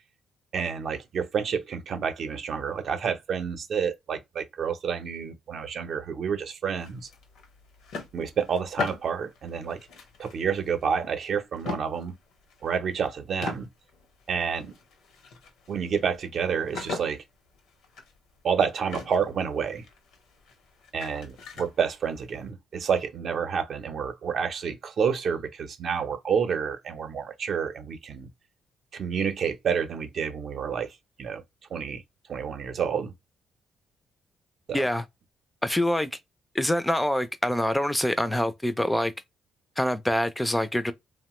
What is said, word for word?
and like your friendship can come back even stronger. Like I've had friends that like like girls that I knew when I was younger who we were just friends. And we spent all this time apart, and then like a couple years would go by, and I'd hear from one of them, or I'd reach out to them, and when you get back together, it's just like all that time apart went away, and we're best friends again. It's like it never happened, and we're we're actually closer because now we're older and we're more mature, and we can communicate better than we did when we were like, you know, twenty, twenty-one years old. So. Yeah. I feel like, is that not like, I don't know, I don't want to say unhealthy, but like kind of bad because like you're just